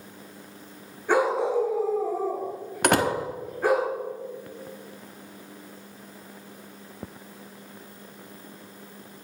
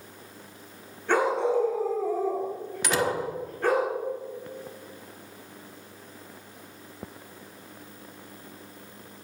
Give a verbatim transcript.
(no speech)